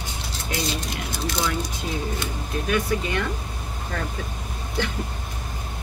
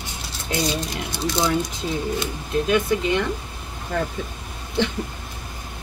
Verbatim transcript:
And I'm going to do this again, where I put